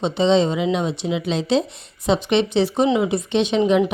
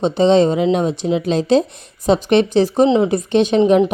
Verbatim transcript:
కొత్తగా ఎవరైనా వచ్చినట్లయితే సబ్స్క్రైబ్ చేసుకొని నోటిఫికేషన్ గంట